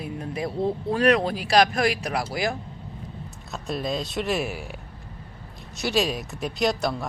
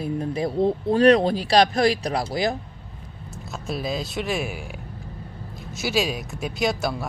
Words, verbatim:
있는데 오, 오늘 오니까 펴 있더라고요. 가틀레 슈레레 슈레레 그때 피었던 거